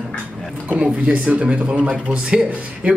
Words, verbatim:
Como o vídeo é seu também, eu tô falando mais que você. Eu